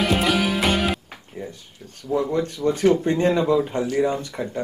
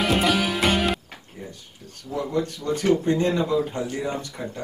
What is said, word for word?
Yes. What, what's what's your opinion about Haldiram's Khatta